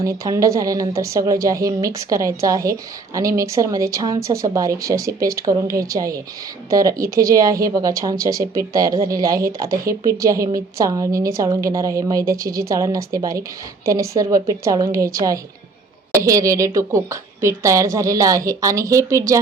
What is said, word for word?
आणि थंड झाल्यानंतर सगळं जे आहे मिक्स करायचं आहे आणि मिक्सरमध्ये छानसं असं बारीकशी अशी पेस्ट करून घ्यायची आहे। तर इथे जे आहे बघा छानसे असे पीठ तयार झालेले आहेत। आता हे पीठ जे आहे मी चाळणीने चाळून घेणार आहे। मैद्याची जी चाळण नसते बारीक त्याने सर्व पीठ चाळून घ्यायचे आहे। हे रेडी टू कुक पीठ तयार झालेलं आहे आणि हे पीठ जे